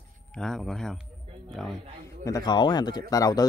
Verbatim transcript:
Đó, bà con thấy không? Rồi người ta khổ, người ta, ta đầu tư